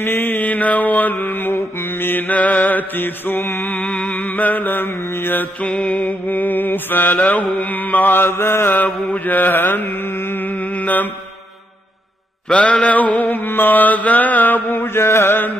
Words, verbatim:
والمؤمنات ثم لم يتوبوا فلهم عذاب جهنم فلهم عذاب جهنم